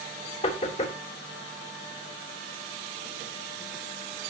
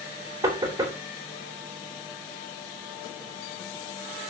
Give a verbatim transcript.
(no speech)